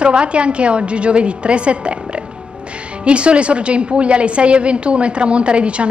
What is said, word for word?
Trovati anche oggi, giovedì tre settembre. Il sole sorge in Puglia alle sei e ventuno e tramonta alle diciannove.